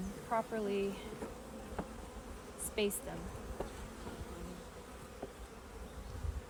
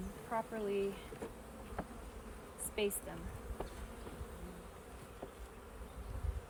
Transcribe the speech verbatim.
properly space them.